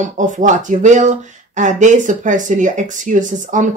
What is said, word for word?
of what you will. Uh, there's a person, your excuse is uncomfortable.